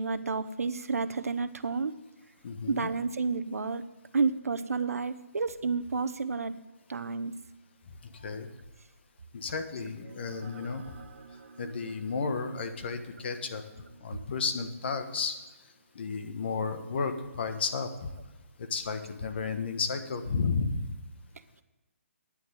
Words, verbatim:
being at the office rather than at home. Mm-hmm. Balancing the work and personal life feels impossible at times. Okay, exactly. And you know, and the more I try to catch up on personal tasks, the more work piles up. It's like a never ending cycle.